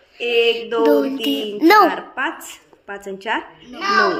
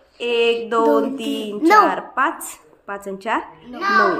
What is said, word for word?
एक दोन तीन चार पाच पाच आणि चार नऊ.